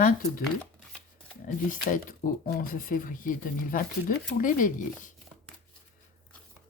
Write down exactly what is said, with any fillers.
vingt-deux, du sept au onze février deux mille vingt-deux pour les béliers.